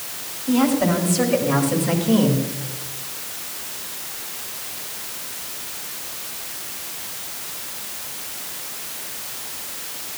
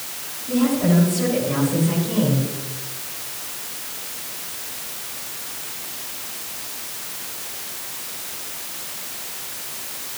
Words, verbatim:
He has been on circuit now since I came.